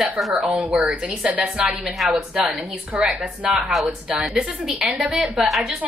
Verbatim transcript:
except for her own words. And he said that's not even how it's done. And he's correct. That's not how it's done. This isn't the end of it, but I just want